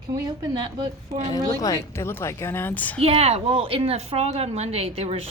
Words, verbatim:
Can we open that book for them? They really look quick? like they look like gonads. Yeah. Well, in the Frog on Monday, there was